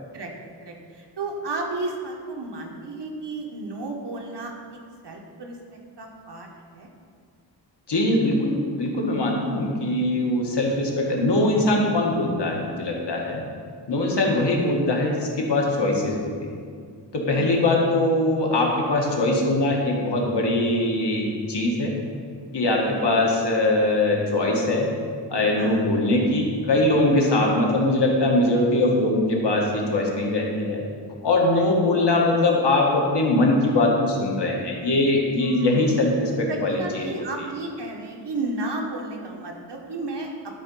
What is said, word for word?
Right, right. तो आप ये इस बात को मानते हैं कि नो बोलना एक सेल्फ रिस्पेक्ट का पार्ट है? जी, बिल्कुल। बिल्कुल, मैं मानता हूँ कि वो सेल्फ रिस्पेक्ट है। नो इंसान कौन बोलता है मुझे लगता है, नो इंसान वही बोलता है जिसके पास चॉइसेस होते हैं। तो पहली बात तो आपके पास चॉइस होना एक बहुत बड़ी चीज़ है कि आपके पास अ, चॉइस है अ, नो हाँ, बोलने की। कई लोगों के साथ मतलब मुझे लगता है मेजॉरिटी ऑफ लोगों के पास ये चॉइस नहीं रहती है। और नो राइट। बोलना मतलब आप अपने मन की बात को सुन रहे हैं। ये ये यही सेल्फ रिस्पेक्ट वाली कहीं न चीज़ कहीं आप होती है। ये कह रहे हैं कि ना बोलने का मतलब कि मैं